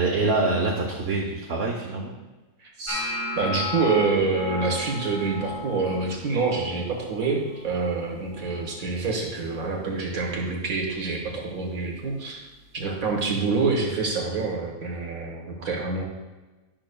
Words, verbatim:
Et là, là, t'as trouvé du travail finalement? Bah, du coup, euh, la suite de mon parcours, euh, bah, du coup, non, je n'avais pas trouvé. Euh, donc, euh, ce que j'ai fait, c'est que, voilà, comme j'étais un peu bloqué et tout, j'avais pas trop de revenus et tout, j'ai fait un petit boulot et j'ai fait serveur euh, pendant à peu près un an.